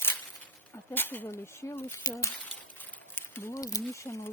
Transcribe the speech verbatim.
А те, що залишилося, було змішано